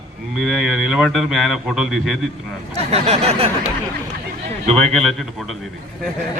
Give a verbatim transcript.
మీరు నిలబడ్డారు, మీ ఆయన ఫోటోలు తీసేది ఇస్తున్నాడు. దుబాయ్కి వెళ్ళి వచ్చి ఫోటోలు తీసి